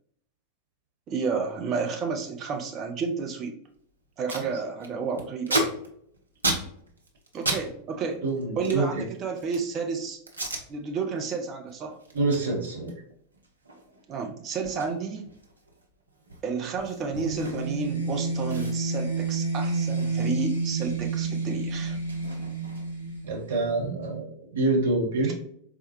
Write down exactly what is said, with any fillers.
هي ما خمس خمسة يعني جدا سويت. حاجة حاجة حاجة هو غريبة. اوكي اوكي قول لي بقى عندك انت بقى الفريق السادس. دول كان السادس عندك صح؟ دول السادس. اه السادس عندي ال خمسة وثمانين ستة وثمانين بوسطن سلتكس، احسن فريق سلتكس في التاريخ. انت بير تو بير